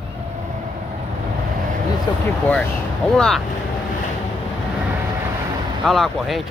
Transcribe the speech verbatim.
Isso é o que importa. Vamos lá. Olha lá a corrente.